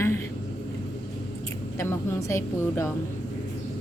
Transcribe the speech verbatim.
แต่มาหุงใส่ปูดอง